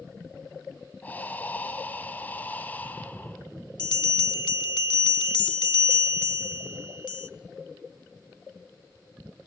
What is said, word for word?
(no speech)